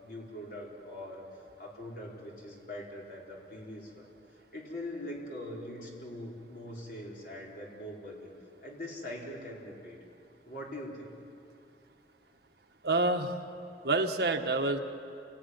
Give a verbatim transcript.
new product or a product which is better than the previous one, it will like uh, leads to more sales and then more money, and this cycle can repeat. What do you think? Uh, well said. I was